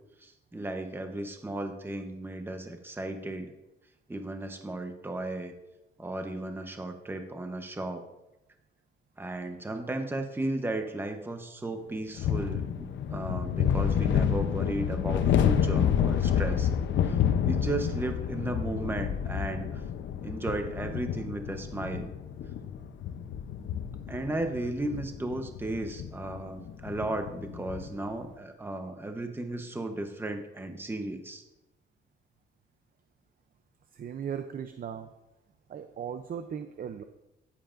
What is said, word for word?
Like every small thing made us excited, even a small toy or even a short trip on a shop. And sometimes I feel that life was so peaceful uh, because we never worried about future or stress. We just lived in the moment and enjoyed everything with a smile. And I really miss those days uh, a lot because now uh, everything is so different and serious. Same here, Krishna. I also think a lot.